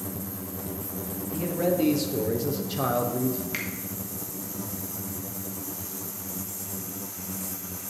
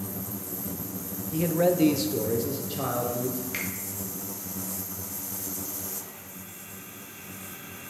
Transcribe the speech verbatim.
He had read these stories as a child.